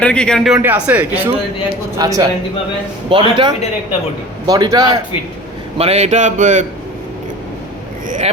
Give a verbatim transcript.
এর কি guarantee warranty আছে কিছু? আচ্ছা, গ্যারান্টি পাবেন। বডিটা ফিটের একটা বডি, বডিটা আট ফিট, মানে এটা